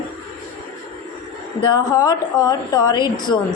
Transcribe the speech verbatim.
The hot or torrid zones.